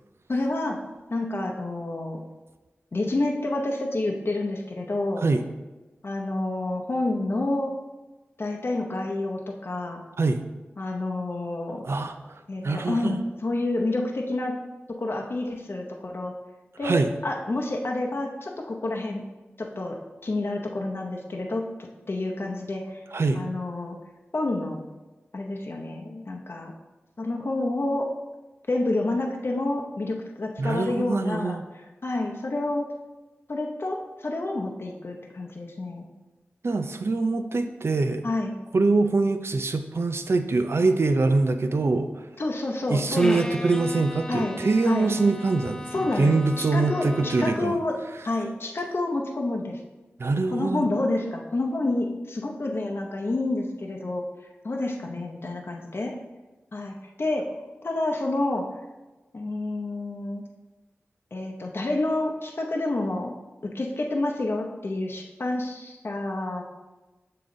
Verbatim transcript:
それは、なんかあの、レジュメって私たち言ってるんですけれど、はい。あの、本の大体の概要とか、はい。あの、あ、えっと、なるほうん、ど。そういう魅力的なところ、アピールするところで、はい。あ、もしあれば、ちょっとここら辺、ちょっと気になるところなんですけれど、とっていう感じで、あはい。の、本の、あれですよね、なんか、その本を全部読まなくても魅力が伝わるなるほど、なるほような、ど。はい、それを、それと、それを持っていくって感じですね。じゃあ、それを持っていって、はい。これを翻訳して出版したいというアイデアがあるんだけど、そうそうそう、一緒にやっそうです。てくれませんかっていうはい。提案をはい。しに感じなんですね。そうなんです。現物を持ってい企画を、くというよりかは。企画を、はい。企画を持ち込むんです。なるこの本どうほど。ですか？この本いい、すごくね、なんかいいんですけれど、どうですかねみたいな感じで。はい。で、ただ、その、うーん、えっと、誰の企画でももう受け付けてますよっていう出版社